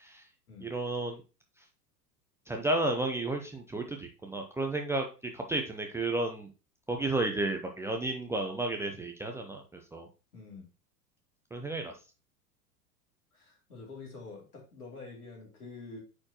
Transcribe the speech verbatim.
음. 이런 잔잔한 음악이 훨씬 좋을 때도 있구나 그런 생각이 갑자기 드네. 그런 거기서 이제 막 연인과 음악에 대해서 얘기하잖아. 그래서 음. 그런 생각이 났어. 맞아, 거기서 딱 너가 얘기한 그